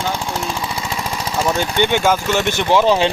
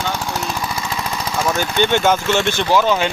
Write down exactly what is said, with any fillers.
ওই আমার ওই পেঁপে গাছগুলো বেশি বড় হয় না।